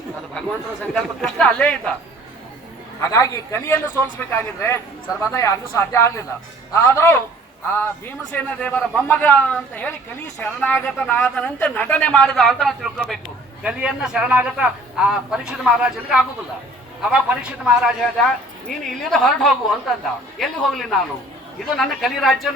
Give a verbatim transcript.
ಅದು ಭಗವಂತನ ಸಂಕಲ್ಪಕ್ಕಷ್ಟೇ ಅಲ್ಲೇ ಇದ್ದ. ಹಾಗಾಗಿ ಕಲಿಯನ್ನು ಸೋಲಿಸಬೇಕಾಗಿದ್ರೆ ಸರ್ವದಾ ಯಾರಿಗೂ ಸಾಧ್ಯ ಆಗಲಿಲ್ಲ. ಆದರೂ ಆ ಭೀಮಸೇನ ದೇವರ ಮೊಮ್ಮಗ ಅಂತ ಹೇಳಿ ಕಲಿ ಶರಣಾಗತನಾದನಂತೆ ನಟನೆ ಮಾಡಿದ ಅಂತ ನಾವು ತಿಳ್ಕೋಬೇಕು. ಕಲಿಯನ್ನ ಶರಣಾಗತ ಆ ಪರೀಕ್ಷಿತ ಮಹಾರಾಜನಿಗೆ ಆಗುದಿಲ್ಲ. ಅವಾಗ ಪರೀಕ್ಷಿತ ಮಹಾರಾಜ ಹೇಳ್ದ, ನೀನು ಇಲ್ಲಿಂದ ಹೊರಟು ಹೋಗು ಅಂತಂದ. ಎಲ್ಲಿ ಹೋಗ್ಲಿ ನಾನು, ಇದು ನನ್ನ ಕಲಿ ರಾಜ್ಯ,